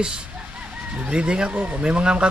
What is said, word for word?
Libre din ako. Kung may mga